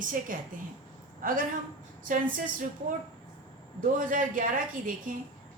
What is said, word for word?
इसे कहते हैं। अगर हम सेंसस रिपोर्ट दो हज़ार ग्यारह की देखें